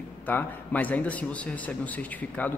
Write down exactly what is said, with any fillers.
tá? Mas ainda assim você recebe um certificado